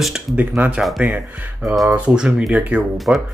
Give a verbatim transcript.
दिखना चाहते हैं सोशल मीडिया के ऊपर